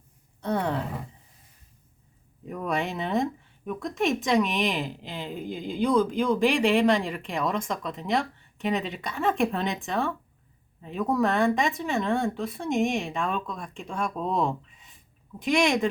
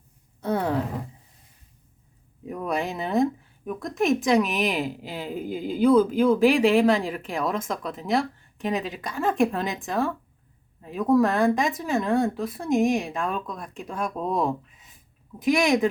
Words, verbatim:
어, 요 아이는 요 끝에 입장이 예, 요, 요 매 내에만 이렇게 얼었었거든요. 걔네들이 까맣게 변했죠. 요것만 따주면은 또 순이 나올 것 같기도 하고, 뒤에 애들